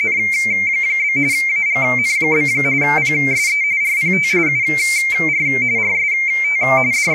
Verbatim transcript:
that we've seen. These um, stories that imagine this future dystopian world. Um, some